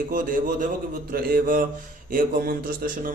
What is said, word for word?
एको देवो देवकीपुत्र एव एको मंत्रस्तस्य